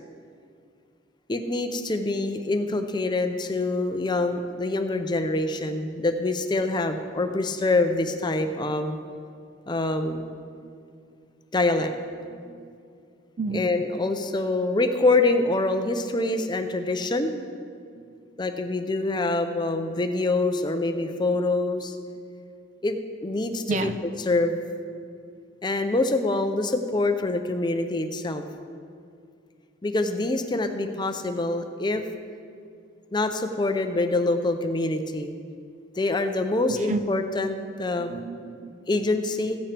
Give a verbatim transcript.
It needs to be inculcated to young the younger generation that we still have or preserve this type of um, dialect, and also recording oral histories and tradition. Like if we do have um, videos or maybe photos, it needs to be Yeah. preserved, and most of all, the support for the community itself, because these cannot be possible if not supported by the local community. They are the most important um, agency